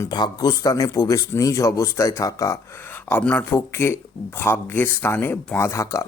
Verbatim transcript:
ভাগ্যস্থানে প্রবেশ নিজ অবস্থায় থাকা আপনার পক্ষে ভাগ্যের স্থানে বাধা কারণ।